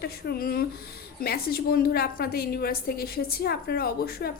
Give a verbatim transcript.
একটা মেসেজ বন্ধুরা আপনাদের ইউনিভার্স থেকে এসেছে। আপনারা অবশ্যই